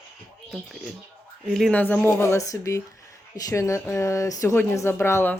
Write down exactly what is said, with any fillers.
Еліна замовила собі, і щойно е, сьогодні забрала